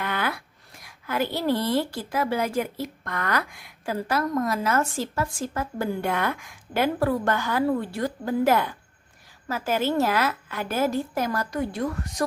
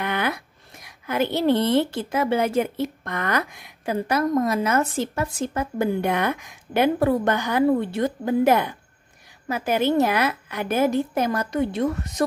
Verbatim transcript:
Ya. Hari ini kita belajar I P A tentang mengenal sifat-sifat benda dan perubahan wujud benda. Materinya ada di tema tujuh sub